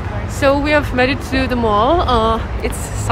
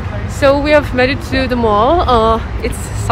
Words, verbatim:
So we have made it to the mall. Uh, it's